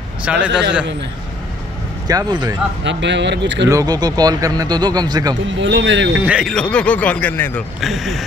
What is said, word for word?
साढ़े दस हजार में। क्या बोल रहे हैं? अब मैं और कुछ करूं? लोगों को कॉल करने तो दो कम से कम। तुम बोलो मेरे को। नहीं, लोगों को कॉल करने दो।